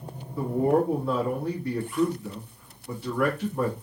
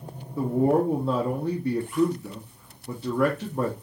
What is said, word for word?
The war will not only be approved of, but directed by